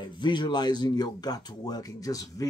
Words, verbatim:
Visualizing your gut working, just visualizing.